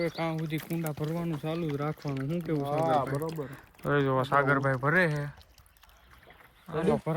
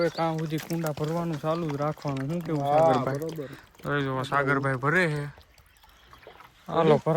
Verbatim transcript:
કામ સુધી કુંડા ભરવાનું ચાલુ જ રાખવાનું. શું કેવું સાગરભાઈ? બરોબર. જો સાગરભાઈ ભરે છે. હાલો.